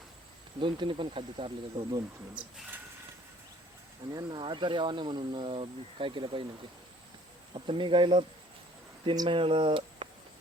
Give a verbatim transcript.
दोन तिन्ही पण खाद्य चारले जातात. दोन तीन. आणि यांना आजार यावा नाही म्हणून काय केलं पाहिजे? आता मी गायला तीन महिन्याला